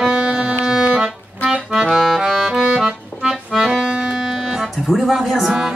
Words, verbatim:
Ta voulu voir Vierzon,